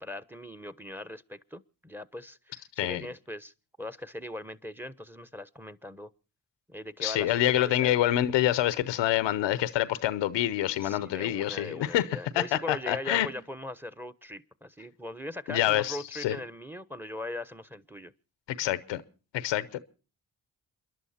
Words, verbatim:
para darte mi, mi opinión al respecto. Ya pues, si sí. tienes pues cosas que hacer igualmente yo, entonces me estarás comentando eh, de qué va. Sí, el día que lo tenga igualmente ya sabes que te estaré, manda- que estaré posteando vídeos y mandándote sí, vídeos. Una, y... una, ya. Ya, cuando llegue allá pues ya podemos hacer road trip. Así, cuando vienes acá, ya hacemos ves, road trip sí. en el mío, cuando yo vaya hacemos en el tuyo. Exacto, exacto.